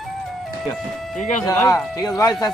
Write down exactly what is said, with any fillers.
ঠিক আছে ভাই, ঠিক আছে ভাই।